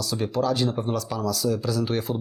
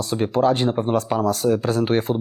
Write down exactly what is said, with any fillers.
sobie poradzi. Na pewno Las Palmas prezentuje futbol